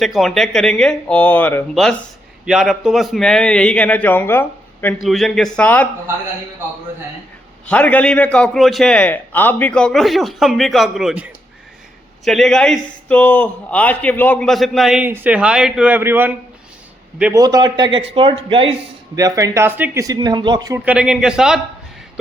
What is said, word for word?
से कांटेक्ट करेंगे। और बस यार अब तो बस मैं यही कहना चाहूँगा कंक्लूजन के साथ, तो हर गली में कॉकरोच है, हर गली में कॉकरोच है, आप भी कॉकरोच और हम भी कॉकरोच। चलिए गाइस, तो आज के ब्लॉग में बस इतना ही। से high to everyone, they both are tech expert guys, they are fantastic. किसी दिन हम ब्लॉग शूट करेंगे इनके साथ।